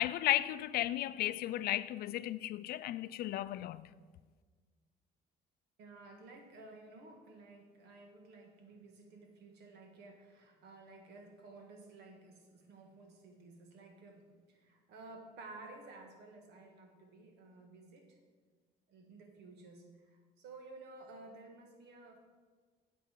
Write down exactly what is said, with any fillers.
I would like you to tell me a place you would like to visit in future and which you love a lot. Yeah, like uh, you know, like I would like to be visit in the future, like a uh, like a called as like a s- snowfall cities. It's like um, uh, Paris as well as I love to be uh, visit in the futures. So you know, uh, there must be a